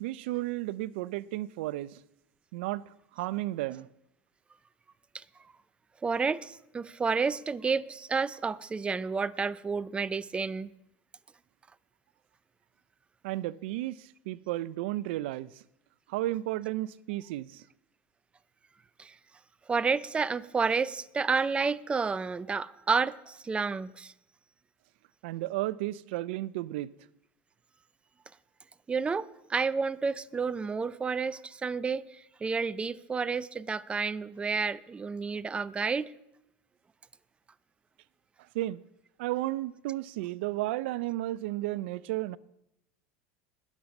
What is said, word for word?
We should be protecting forests, not harming them. Forests, forest gives us oxygen, water, food, medicine. And the peace people don't realize how important peace is. Forests, uh, forests are like uh, the earth's lungs. And the earth is struggling to breathe. You know, I want to explore more forest someday. Real deep forest, the kind where you need a guide. Same. I want to see the wild animals in their nature.